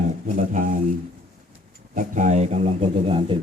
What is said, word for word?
ท่านประธานทักทายกำลังพลทหารเสร็จ